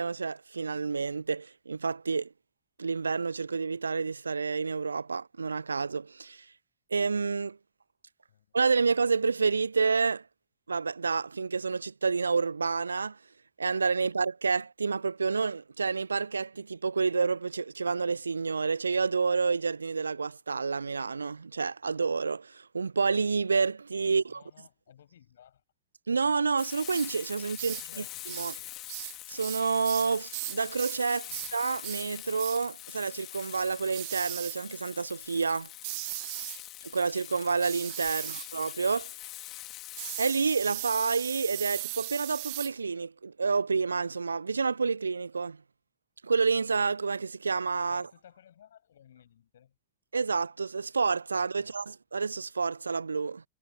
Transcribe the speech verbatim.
cioè finalmente. Infatti l'inverno cerco di evitare di stare in Europa, non a caso. Ehm, una delle mie cose preferite, vabbè, da finché sono cittadina urbana, è andare nei parchetti, ma proprio non, cioè nei parchetti tipo quelli dove proprio ci, ci vanno le signore. Cioè io adoro i giardini della Guastalla a Milano, cioè adoro. Un po' Liberty. Sono a Boviglia? No, no, sono qua in, ce- cioè, sono in centrissimo. Sono da Crocetta, metro, sai la circonvalla quella interna dove c'è anche Santa Sofia, quella circonvalla all'interno proprio. E lì la fai ed è tipo appena dopo il policlinico, eh, o prima, insomma, vicino al policlinico. Quello lì, sa com'è che si chiama? Eh, tutta quella zona ce l'ho in mente. Esatto, s- Sforza, dove c'è la- adesso Sforza la blu.